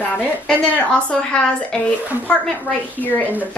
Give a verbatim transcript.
at it. And then it also has a compartment right here in the